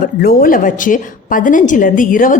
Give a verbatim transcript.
லோவில் வச்சு பதினஞ்சுலேருந்து இருபது